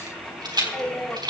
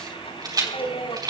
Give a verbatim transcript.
(no speech)